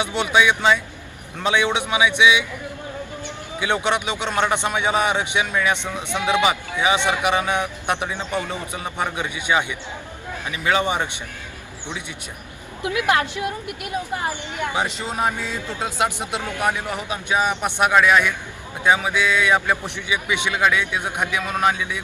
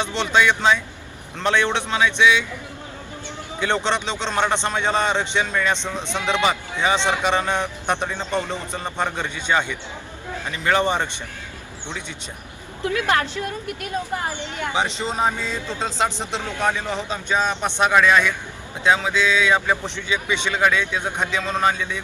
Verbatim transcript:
बोलता येत नाही, पण मला एवढंच म्हणायचं आहे की लवकरात लवकर मराठा समाजाला आरक्षण मिळण्यासंदर्भात ह्या सरकारनं तातडीनं पावलं उचलणं फार गरजेचे आहेत आणि मिळावं आरक्षण, एवढीच इच्छा. तुम्ही बार्शीवरून किती लोक आलेली आहेत? बार्शीहून आम्ही टोटल साठ सत्तर लोक आलेलो आहोत. आमच्या पाच सहा गाड्या आहेत, त्यामध्ये आपल्या पशुची एक स्पेशल गाडी आहे, त्याचं खाद्य म्हणून आणलेलं